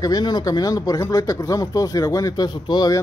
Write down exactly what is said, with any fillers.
que vienen uno caminando, por ejemplo, ahorita cruzamos todo Siraguán y todo eso, todavía